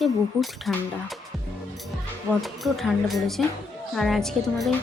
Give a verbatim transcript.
বহুত ঠান্ডা, বড্ড ঠান্ডা পড়েছে। আর আজকে তোমাদের